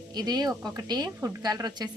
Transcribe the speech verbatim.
ఇది ఒక్కొక్కటి food colour వచ్చేసి